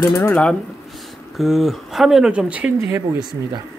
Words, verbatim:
그러면은 람, 그 화면을 좀 체인지 해 보겠습니다.